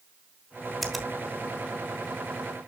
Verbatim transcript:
(no speech)